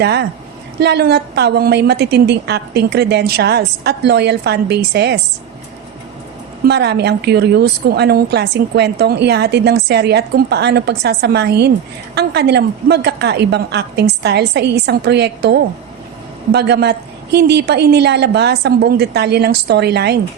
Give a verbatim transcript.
bida. Lalo na't pawang may matitinding acting credentials at loyal fan bases. Marami ang curious kung anong klaseng kwentong ihahatid ng serye at kung paano pagsasamahin ang kanilang magkakaibang acting style sa iisang proyekto. Bagamat hindi pa inilalabas ang buong detalye ng storyline,